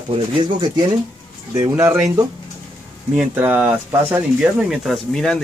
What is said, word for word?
por el riesgo que tienen de un arrendo mientras pasa el invierno y mientras miran